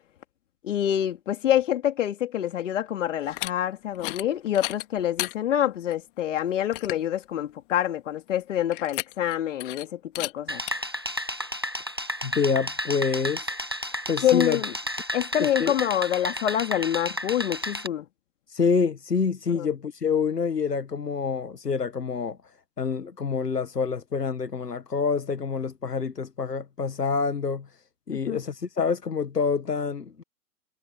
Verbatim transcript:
Y, pues sí, hay gente que dice que les ayuda como a relajarse, a dormir, y otros que les dicen: "No, pues, este, a mí a lo que me ayuda es como enfocarme cuando estoy estudiando para el examen", y ese tipo de cosas. Vea, pues, pues sí, la Quien es es también que como de las olas del mar. Uy, muchísimo. sí, sí, sí, Ujú. yo puse uno y era como, sí, era como, al- como las olas pegando y como en la costa y como los pajaritos paja- pasando y, o Ujú. sea, sí, sabes, como todo tan